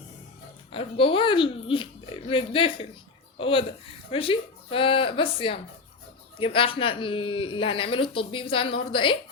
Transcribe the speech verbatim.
عارف جوه ال... من الداخل هو ده ماشي. فبس يعني يبقى احنا اللي هنعمله التطبيق بتاع النهارده ايه؟